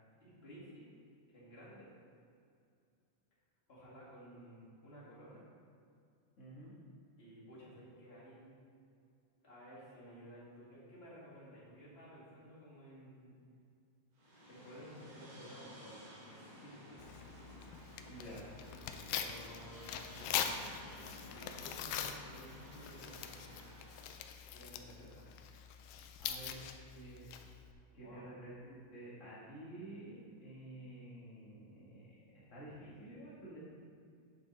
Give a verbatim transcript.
y Príncipe en grande. Ojalá con una corona. Y pucha, ¿sabéis qué haría? A ver si me ayudáis tú. ¿Qué, qué me recomendáis? Porque yo estaba pensando como en... que podemos hacer otro. Ya. Que me represente a ti, eh, está difícil, ¿verdad?